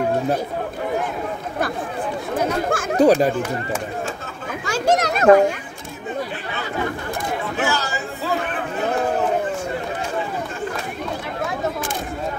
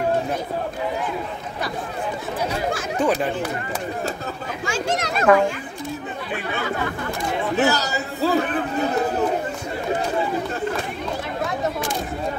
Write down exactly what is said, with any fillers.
Lunak. Tu ada di jumpa. Main pila nama ya? I brought the horse.